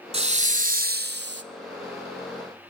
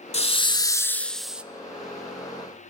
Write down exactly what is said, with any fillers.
(no speech)